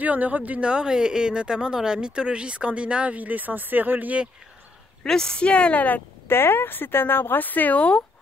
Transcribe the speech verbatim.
En Europe du Nord et, et notamment dans la mythologie scandinave, il est censé relier le ciel à la terre. C'est un arbre assez haut